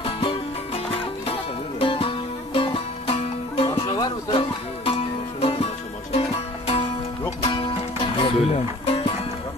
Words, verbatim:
Maşa var mı taraf? Maşa var mı? Maşa maşa. Yok mu? Söyle.